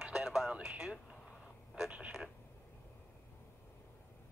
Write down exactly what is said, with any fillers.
Standing by on the chute. Ditch the chute.